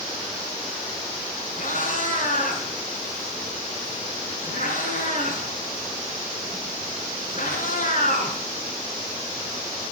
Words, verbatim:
(no speech)